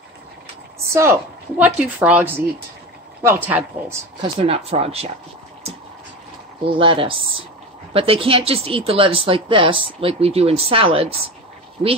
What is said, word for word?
So, what do frogs eat? Well, tadpoles, because they're not frogs yet. Lettuce. But they can't just eat the lettuce like this, like we do in salads. We